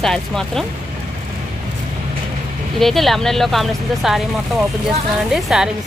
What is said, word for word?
సారీస్ మాత్రం ఇదైతే lemon yellow కాంబినేషన్తో సారీ మొత్తం ఓపెన్ చేస్తున్నానండి. సారీ